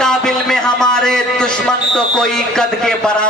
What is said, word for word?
काबिल में हमारे दुश्मन तो कोई कद के बराबर